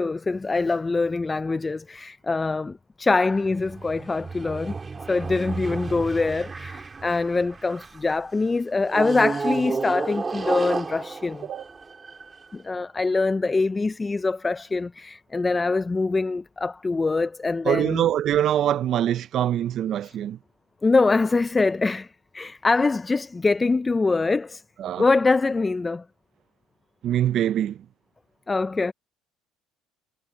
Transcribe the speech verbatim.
So since I love learning languages, um, Chinese is quite hard to learn, so it didn't even go there. And when it comes to Japanese, uh, I was actually starting to learn Russian. uh, I learned the A B Cs of Russian, and then I was moving up to words, and Or do you then know do you know what Malishka means in Russian? no, as I said, I was just getting to words. Uh, What does it mean though? means baby. Okay.